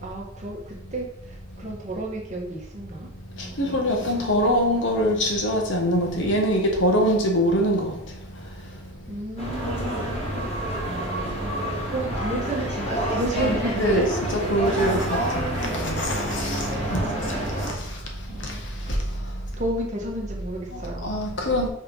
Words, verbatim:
아, 그, 그때 그런 더러움의 기억이 있었나? 별로 약간 더러운 거를 주저하지 않는 것 같아요. 얘는 이게 더러운지 모르는 것 같아요. 음. 그럼 그 냄새는 진짜 네, 진짜 보여줘야 될 것 같아요. 도움이 되셨는지 모르겠어요. 아, 그런